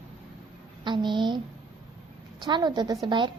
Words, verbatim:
आणि छान होतं तसं बाहेर.